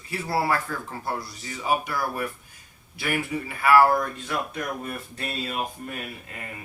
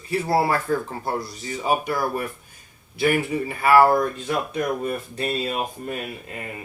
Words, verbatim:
he's one of my favorite composers. He's up there with James Newton Howard. He's up there with Danny Elfman and